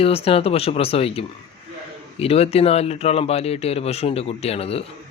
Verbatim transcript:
ദിവസത്തിനകത്ത് പശു പ്രസവിക്കും. ഇരുപത്തിനാല് ലിറ്ററോളം പാല് കിട്ടിയ ഒരു പശുവിൻ്റെ കുട്ടിയാണിത്.